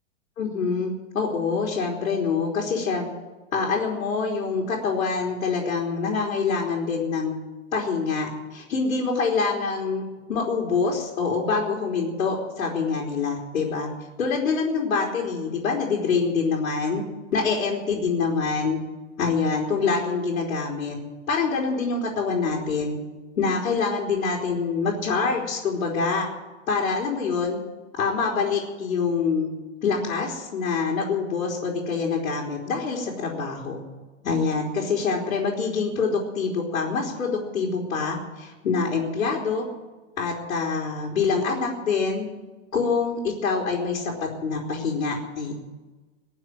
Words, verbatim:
Mhm. Oo, siyempre 'no, kasi siya ah, alam mo yung katawan talagang nangangailangan din ng pahinga. Hindi mo kailangang maubos, oo, bago huminto, sabi nga nila, 'di ba? Tulad na lang ng battery, 'di ba nade-drain din naman, na-e-empty din naman, ayan, kung laging ginagamit. Parang gano'n din yung katawan natin, na kailangan din natin mag-charge kumbaga, para alam mo yun, ah, mabalik yung lakas na naubos o di kaya nagamit dahil sa trabaho. Ayan, kasi siyempre magiging produktibo ka, mas produktibo pa na empleyado at, ah, bilang anak din kung ikaw ay may sapat na pahinga, ay